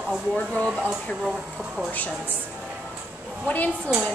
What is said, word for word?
A wardrobe of heroic proportions. What influence